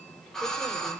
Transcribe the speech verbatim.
Proceeding.